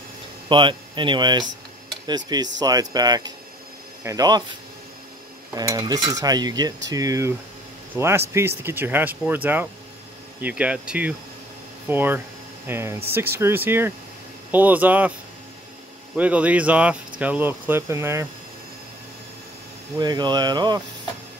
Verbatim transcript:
But anyways, this piece slides back and off, and this is how you get to the last piece to get your hash boards out. You've got two, four, and six screws here. Pull those off, wiggle these off. It's got a little clip in there. Wiggle that off,